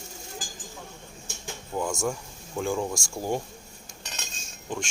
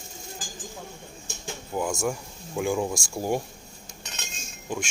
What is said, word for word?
Ваза, кольорове скло,